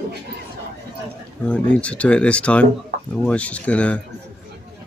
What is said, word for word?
I don't need to do it this time, otherwise she's gonna